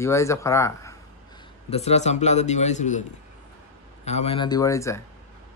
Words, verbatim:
दिवाळीचा फराळ. दसरा संपला आता दिवाळी सुरू झाली. हा महिना दिवाळीचा आहे.